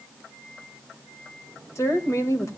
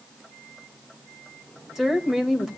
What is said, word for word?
Serve mainly with